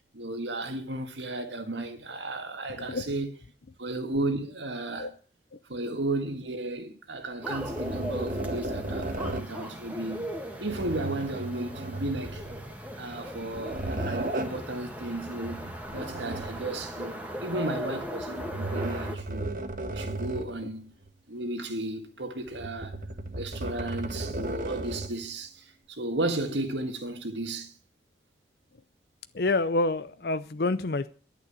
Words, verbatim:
You know, you are even fairer than mine. Uh, I can say for a whole uh, for a whole year, I can count the number of days that I've went out maybe. If we are went out, maybe it will be like uh, for an important thing. So not that I just go. Even my wife was even telling me I should, I should go on maybe to a public uh, restaurant, you know, all this this. So what's your take when it comes to this? Yeah, well, I've gone to my